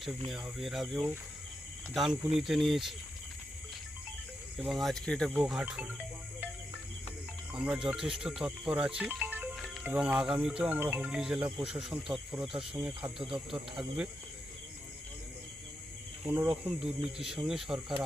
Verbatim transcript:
Step নেওয়া হবে। এর আগেও ডানকুনিতে নিয়েছি এবং আজকে এটা গোঘাট হলো। আমরা যথেষ্ট তৎপর আছি এবং আগামীতেও আমরা হুগলি জেলা প্রশাসন তৎপরতার সঙ্গে খাদ্য দপ্তর থাকবে। কোনো রকম দুর্নীতির সঙ্গে সরকার